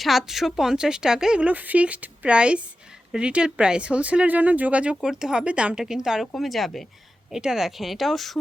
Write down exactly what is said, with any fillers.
সাতশো পঞ্চাশ টাকা। এগুলো ফিক্সড প্রাইস, রিটেল প্রাইস। হোলসেলের জন্য যোগাযোগ করতে হবে, দামটা কিন্তু আরও কমে যাবে। এটা দেখেন, এটাও